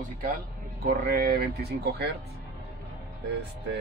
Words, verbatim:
musical, corre veinticinco hertz, este